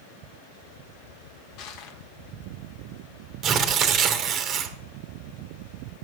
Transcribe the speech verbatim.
(no speech)